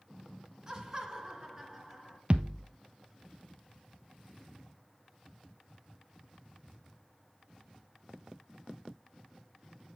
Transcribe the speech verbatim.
(no speech)